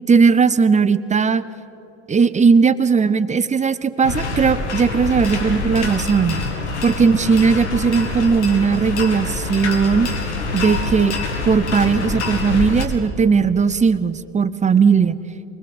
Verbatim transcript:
Tienes razón, ahorita eh, India, pues obviamente, es que ¿sabes qué pasa? Creo, ya creo saber de pronto por la razón, porque en China ya pusieron como una regulación de que por pareja, o sea, por familia, solo tener dos hijos por familia.